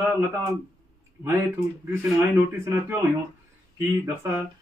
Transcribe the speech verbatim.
mata ngai thu gisi ngai notice na tyo ngayo ki daksa